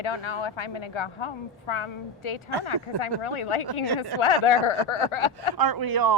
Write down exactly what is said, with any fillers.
I don't know if I'm going to go home from Daytona because I'm really liking this weather. Aren't we all?